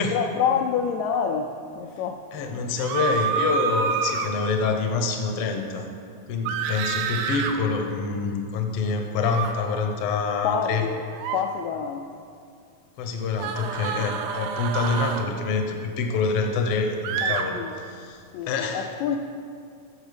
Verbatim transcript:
Prova a indovinare, non so. Eh, non saprei, io sì, te ne avrei dati massimo trenta, quindi penso più piccolo, mm, quanti ne ho? quaranta, quarantatré, Quasi quaranta. quasi quaranta, ok, eh, ho puntato in alto perché mi hai detto più piccolo trentatré, cavolo. Sì, sì. Eh. E poi